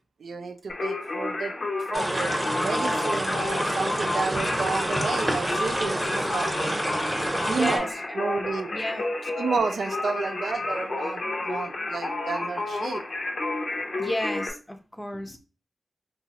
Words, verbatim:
You need to pick for the for the medicine or something that will go on the way, like syphilis and stuff, chemos, Yes. maybe Yeah. chemos and stuff like that that are not not like that not cheap. Yes, of course.